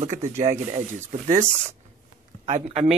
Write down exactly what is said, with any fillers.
Look at the jagged edges. But this, I, I made